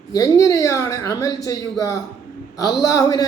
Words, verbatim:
എങ്ങനെയാണ് അമൽ ചെയ്യുക? അള്ളാഹുവിനെ